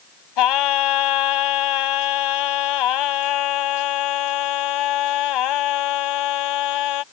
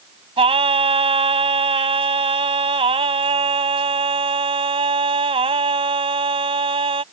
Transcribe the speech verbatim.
(no speech)